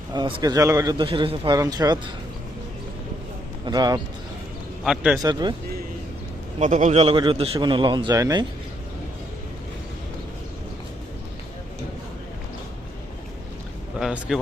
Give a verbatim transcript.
আজকে জলবায়ুর উদ্দেশ্যে রয়েছে ফারহান সাদ, রাত আটটায় ছাড়বে। গতকাল জলবায়ুর উদ্দেশ্যে কোনো লঞ্চ যায় নাই। আজকে